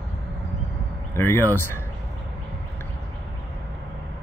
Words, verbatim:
There he goes.